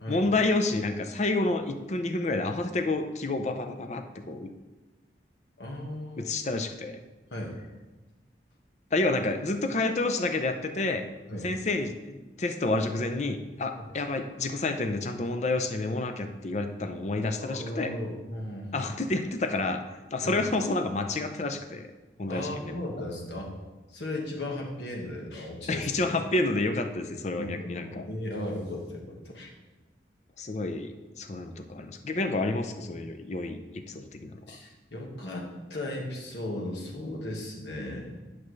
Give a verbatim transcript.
問題用紙になんか最後のいっぷんにふんぐらいで慌ててこう記号をバババババってこう写したらしくて、はい、あ要はなんかずっと回答用紙だけでやってて、はい、先生にテスト終わる直前に「あやばい自己採点でちゃんと問題用紙にメモらなきゃ」って言われたのを思い出したらしくて、慌ててやってたからあそれがそもそもなんか間違ってらしくて問題用紙にメモ。それ一番ハッピーエンドで一番ハッピーエンドで良かったですね、それは逆になんか。いや、よかったよかった。すごい、そういうとこあります。逆になんかありますか、そういう良いエピソード的なのは。良かったエピソード、そうですね。